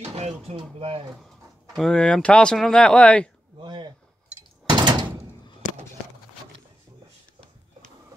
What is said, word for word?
Okay, I'm tossing them that way. Go ahead.